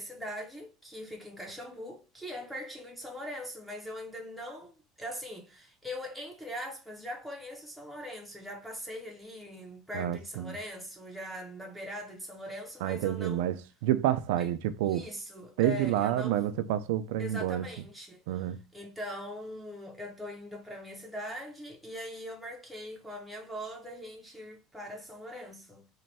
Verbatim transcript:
cidade, que fica em Caxambu, que é pertinho de São Lourenço, mas eu ainda não, assim, eu, entre aspas, já conheço São Lourenço, já passei ali perto Ah, de São sim. Lourenço, já na beirada de São Lourenço, Ah, mas eu entendi. não Mas de passagem, fui, tipo, isso, desde é, eu lá, mas não, você passou pra ir embora, assim. exatamente. Aham. Então, eu tô indo pra minha cidade, e aí eu marquei com a minha avó da gente ir para São Lourenço.